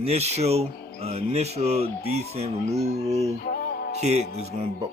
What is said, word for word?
initial uh, initial decent removal kit is going to